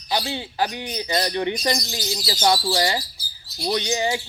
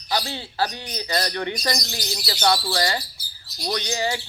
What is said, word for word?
अभी अभी जो रिसेंटली इनके साथ हुआ है वो ये है